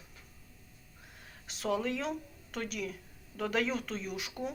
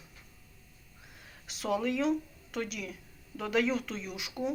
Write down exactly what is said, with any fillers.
солею, тоді додаю в ту юшку.